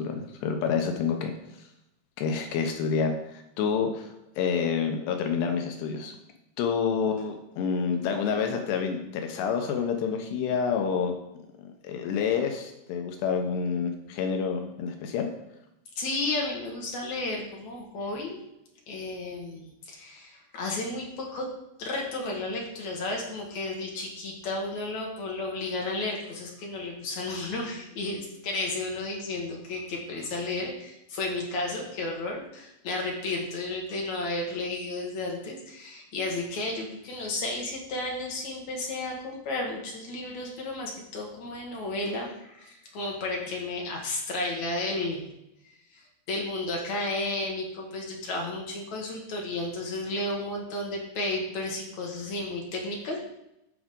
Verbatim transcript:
pero para eso tengo que, que, que estudiar. Tú, eh, o terminar mis estudios. ¿Tú mm, alguna vez te había interesado sobre la teología o eh, lees? ¿Te gusta algún género en especial? Sí, a mí me gusta leer como hobby. Eh, hace muy poco retomé la lectura, ¿sabes? Como que desde chiquita uno lo, lo obligan a leer cosas que no le gustan a uno y crece uno diciendo que, que pereza leer. Fue mi caso, qué horror. Me arrepiento de, de no haber leído desde antes. Y así que yo creo que unos seis siete años sí empecé a comprar muchos libros, pero más que todo como de novela, como para que me abstraiga del, del mundo académico. Pues yo trabajo mucho en consultoría, entonces leo un montón de papers y cosas así muy técnicas.